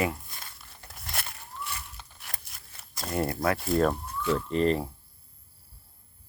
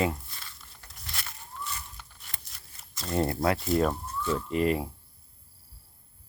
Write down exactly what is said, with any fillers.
นี่ไม้เทียมเกิดเอง